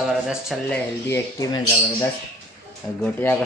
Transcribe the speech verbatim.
ज़बरदस्त चल रहे, हेल्दी एक्टिव में ज़बरदस्त। गोटिया